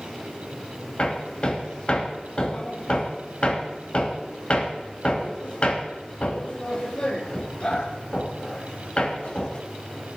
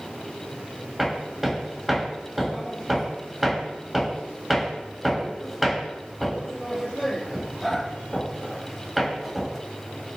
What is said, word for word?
(no speech)